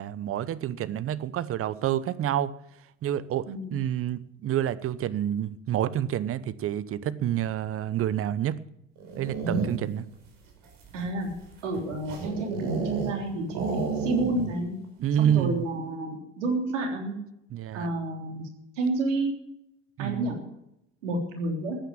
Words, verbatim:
À, mỗi cái chương trình em thấy cũng có sự đầu tư khác nhau. Như ủa, Ừm. ừm, như là chương trình mỗi chương trình ấy thì chị chị thích ờ, người nào nhất? Ý là từng chương trình á. À, ở, ờ, Anh Trai Vượt Ngàn Chông Gai thì chị thích Simun này, xong rồi Ừm, là Dung Phạm, ờ, dạ. Thanh Duy, ai nữa nhỉ? ừm. Một người nữa